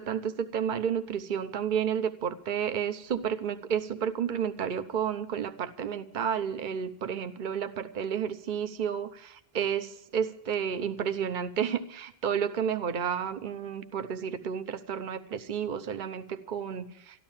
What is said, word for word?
tanto este tema de la nutrición, también el deporte es súper es súper complementario con, con la parte mental. El, por ejemplo, la parte del ejercicio es este, impresionante todo lo que mejora, mm, por decirte, un trastorno depresivo solamente con,